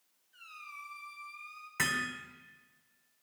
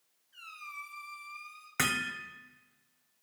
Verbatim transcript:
(no speech)